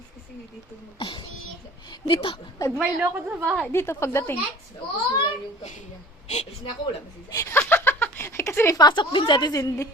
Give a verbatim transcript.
Kasi dito mo. Dito, nagmaylo ako sa bahay. Dito, pagdating. Let's go! Tapos wala yung kape niya. Tapos niya ako, wala masisa. Kasi may pasok din sa Cindy.